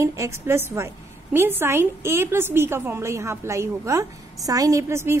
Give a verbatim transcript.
Sine x plus Y mean sine ए plus B का formula यहाँ apply होगा। Sign ए plus B